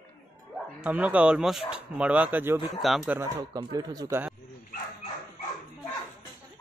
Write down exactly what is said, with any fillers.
हम लोग का ऑलमोस्ट मड़वा का जो भी काम करना था वो कंप्लीट हो चुका है।